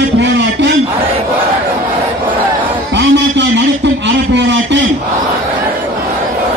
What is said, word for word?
போராட்டம் பாமக நடத்தும் அறப்போராட்டம்